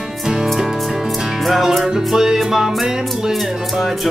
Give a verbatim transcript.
I learned to play my mandolin on my